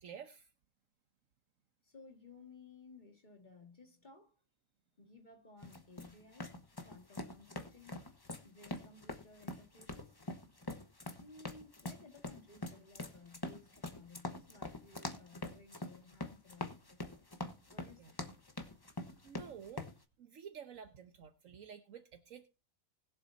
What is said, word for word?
cliff. So you mean we should uh, just stop? Give up on A G I, quantum computing, brain computer interfaces? I mean, let other countries develop uh, these technologies while we uh, wait to enhance our expertise. What do you say? No, we develop them thoughtfully, like with ethic,